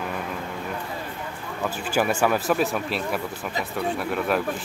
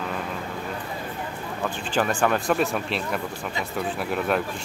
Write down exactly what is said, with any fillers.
Oczywiście one same w sobie są piękne, bo to są często różnego rodzaju